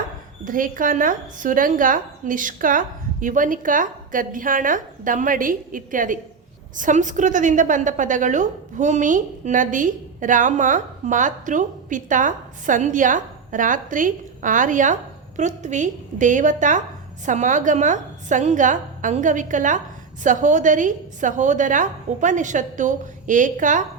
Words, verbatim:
ಧ್ರೇಕಾನ, ಸುರಂಗ, ನಿಷ್ಕ, ಯುವನಿಕ, ಗದ್ಯಾಣ, ದಮ್ಮಡಿ ಇತ್ಯಾದಿ. ಸಂಸ್ಕೃತದಿಂದ ಬಂದ ಪದಗಳು ಭೂಮಿ, ನದಿ, ರಾಮ, ಮಾತೃ, ಪಿತಾ, ಸಂಧ್ಯಾ, ರಾತ್ರಿ, ಆರ್ಯ, ಪೃಥ್ವಿ, ದೇವತಾ, ಸಮಾಗಮ, ಸಂಘ, ಅಂಗವಿಕಲ, ಸಹೋದರಿ, ಸಹೋದರ, ಉಪನಿಷತ್ತು, ಏಕ,